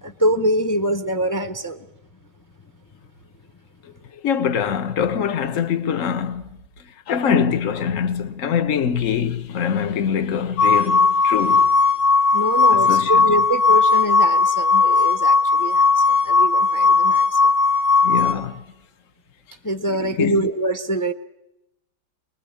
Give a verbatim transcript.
To me, he was never handsome. Yeah, but uh, talking about handsome people, uh, I find Hrithik Roshan handsome. Am I being gay or am I being like a real, true No, no, it's true. associate? Hrithik Roshan is handsome. He is actually handsome. Everyone finds him handsome. Yeah, He's a like a he's universal.